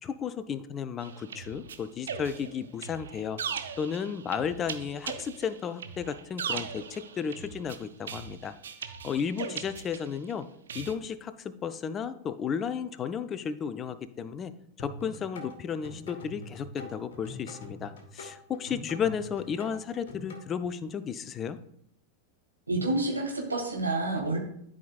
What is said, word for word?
초고속 인터넷망 구축, 또 디지털 기기 무상 대여 또는 마을 단위의 학습센터 확대 같은 그런 대책들을 추진하고 있다고 합니다. 어, 일부 지자체에서는요, 이동식 학습버스나 또 온라인 전용 교실도 운영하기 때문에 접근성을 높이려는 시도들이 계속된다고 볼 수 있습니다. 혹시 주변에서 이러한 사례들을 들어보신 적 있으세요? 이동식 학습버스나